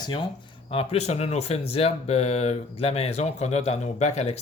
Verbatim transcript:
En plus, on a nos fines herbes euh, de la maison qu'on a dans nos bacs à l'extérieur.